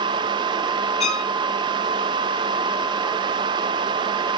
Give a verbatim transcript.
(no speech)